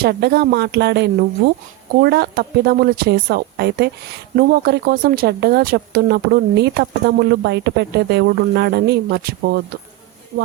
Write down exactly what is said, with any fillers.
చెడ్డగా మాట్లాడే నువ్వు కూడా తప్పిదములు చేసావు. అయితే నువ్వు ఒకరి కోసం చెడ్డగా చెప్తున్నప్పుడు నీ తప్పిదములు బయట పెట్టే దేవుడు ఉన్నాడని మర్చిపోవద్దు.